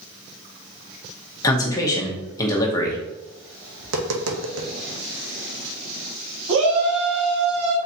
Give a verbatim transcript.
Concentration in delivery.